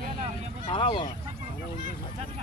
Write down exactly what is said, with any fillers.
好了我。